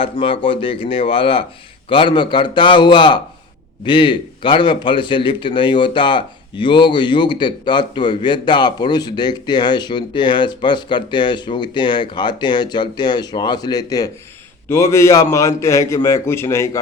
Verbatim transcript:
आत्मा को देखने वाला कर्म करता हुआ भी कर्म फल से लिप्त नहीं होता। योग युक्त तत्व वेदा पुरुष देखते हैं, सुनते हैं, स्पर्श करते हैं, सूंघते हैं, खाते हैं, चलते हैं, श्वास लेते हैं, तो भी यह मानते हैं कि मैं कुछ नहीं कर